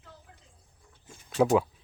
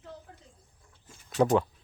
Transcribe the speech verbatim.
എന്നാ പോവാം.